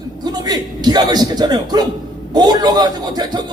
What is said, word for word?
그놈이 기각을 시켰잖아요. 그럼 뭘로 가지고 대통령